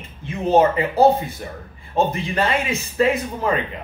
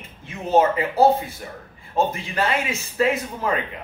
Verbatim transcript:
You are an officer of the United States of America.